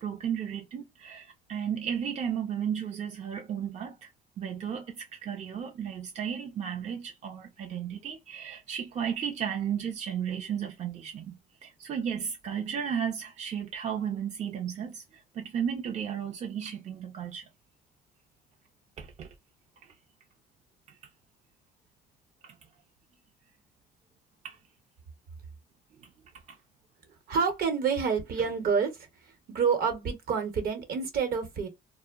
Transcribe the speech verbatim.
broken, rewritten. And every time a woman chooses her own path, whether it's career, lifestyle, marriage, or identity, she quietly challenges generations of conditioning. So, yes, culture has shaped how women see themselves, but women today are also reshaping the culture. How can we help young girls grow up with confidence instead of fear?